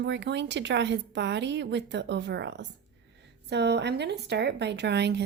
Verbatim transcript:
We're going to draw his body with the overalls. So I'm going to start by drawing his